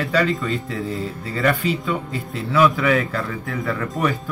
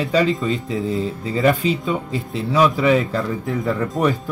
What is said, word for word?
metálico y este de, de grafito. Este no trae carretel de repuesto.